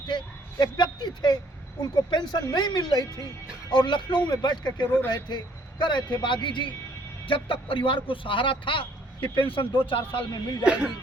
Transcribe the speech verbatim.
एक व्यक्ति थे, उनको पेंशन नहीं मिल रही थी और लखनऊ में बैठ करके रो रहे थे, कह रहे थे बागी जी जब तक परिवार को सहारा था कि पेंशन दो चार साल में मिल जाएगी,